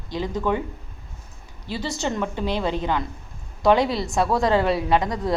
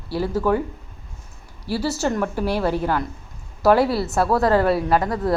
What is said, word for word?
எழுந்துகொள். யுதிஷ்டன் மட்டுமே வருகிறான். தொலைவில் சகோதரர்கள் நடந்தது